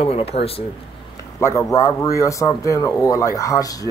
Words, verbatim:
killing a person, like a robbery or something, or like hostage.